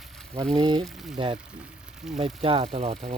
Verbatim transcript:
วันนี้แดดไม่จ้าตลอดทั้ง